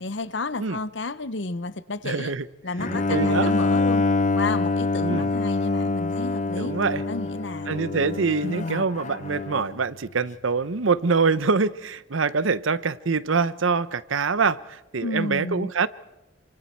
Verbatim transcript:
Thì hay có là Ừm. kho cá với riềng và thịt ba chỉ á, là nó có cả Ừ, hành đó. với mỡ luôn. Wow, một ý tưởng rất Ừm. hay nha bạn, mình thấy hợp lý. Đúng vậy. Có nghĩa là À, như thế thì những cái ừm. hôm mà bạn mệt mỏi, bạn chỉ cần tốn một nồi thôi và có thể cho cả thịt vào, cho cả cá vào thì em bé cũng Ừm. khắt.